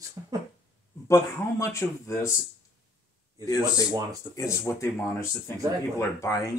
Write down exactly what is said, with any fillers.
But how much of this is, is what they want us to think? Is what they want us to think. Exactly. And people are buying